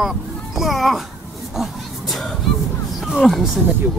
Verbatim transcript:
Let me see.